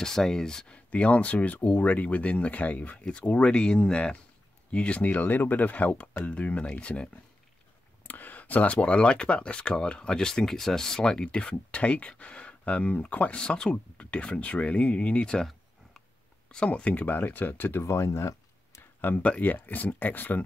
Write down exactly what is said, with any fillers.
to say is the answer is already within the cave. It's already in there. You just need a little bit of help illuminating it. So that's what I like about this card. I just think it's a slightly different take. Um, quite subtle difference, really. You need to somewhat think about it to, to divine that. Um, but yeah, it's an excellent,